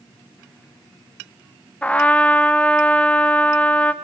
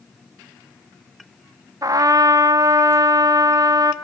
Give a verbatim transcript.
(no speech)